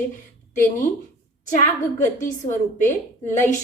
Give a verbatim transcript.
તેની ચાગ ગતિ સ્વરૂપે લઈ